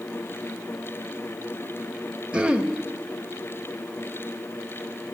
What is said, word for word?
(no speech)